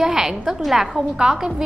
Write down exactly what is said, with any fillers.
Giới hạn tức là không có cái